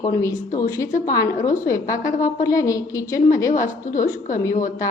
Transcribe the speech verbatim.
एकोणवीस तुळशीचं पान रोज स्वयंपाकात वापरल्याने किचनमध्ये वास्तुदोष कमी होतात.